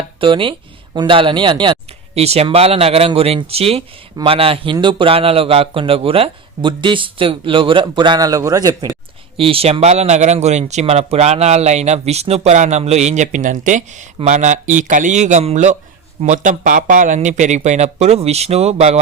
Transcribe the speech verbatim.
తోని ఉండాలని అని. ఈ శంబాల నగరం గురించి మన హిందూ పురాణాల్లో కాకుండా కూడా బుద్ధిస్టులో కూడా పురాణాల్లో కూడా చెప్పింది. ఈ శంబాల నగరం గురించి మన పురాణాలైన విష్ణు పురాణంలో ఏం చెప్పిందంటే, మన ఈ కలియుగంలో మొత్తం పాపాలన్నీ పెరిగిపోయినప్పుడు విష్ణువు భగవాన్